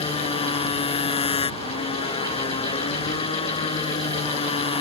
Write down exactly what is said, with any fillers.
(no speech)